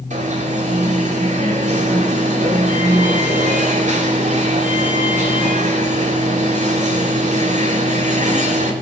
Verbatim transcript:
(no speech)